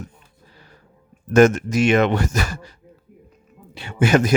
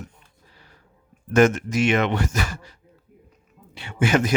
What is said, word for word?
the the uh, with the, we have the